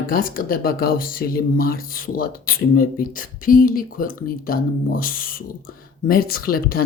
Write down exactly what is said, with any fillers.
გასკდება გავსილი მარცვლად წვიმებით თბილი ქვეყნიდან მოსულ მერცხლებთან